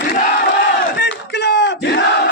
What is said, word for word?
जिंदाबाद, इंकलाब जिंदाबाद।